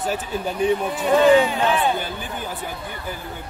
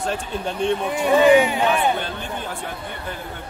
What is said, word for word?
In the name of Jesus, as we are living, as you have given, uh,